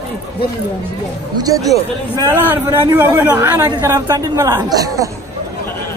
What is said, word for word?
Mujado meelahan fanaani waaweyn oo caana ka qarabtaan dib malahan